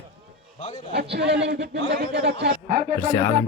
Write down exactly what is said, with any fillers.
अच्छी रनिंग जितनी लगी जब अच्छा